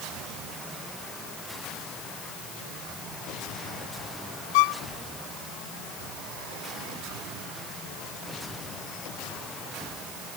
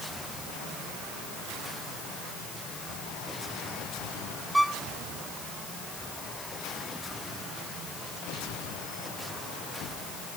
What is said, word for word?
(no speech)